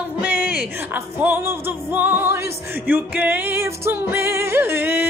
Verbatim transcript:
Me, I follow the voice you gave to me.